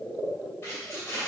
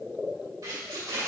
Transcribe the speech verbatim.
(no speech)